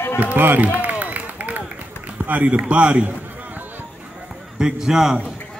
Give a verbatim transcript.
The body. Body to body. Big Josh.